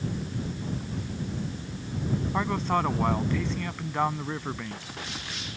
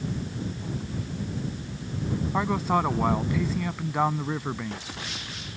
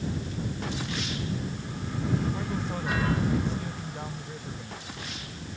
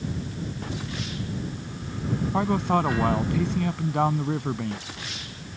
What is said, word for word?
Fargo thought a while, pacing up and down the river bank.